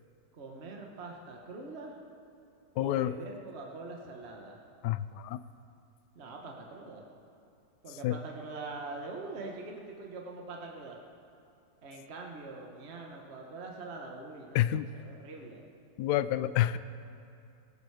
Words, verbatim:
Comer pasta cruda o beber Coca-Cola salada. Ajá. No, pasta cruda. Porque Se- pasta cruda de uh, desde chiquito estoy- yo como pasta cruda. En cambio, mi alma, Coca-Cola salada, uy, no, eso es horrible. Guácala.